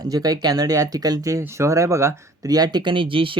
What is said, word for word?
जे काही कॅनडा या ठिकाणचे शहर आहे बघा, तर या ठिकाणी जी